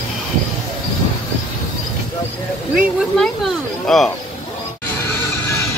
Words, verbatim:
You eat with my phone. Oh.